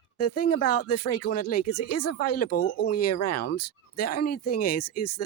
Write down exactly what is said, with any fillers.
The thing about the three-cornered leek is it is available all year round. The only thing is, is that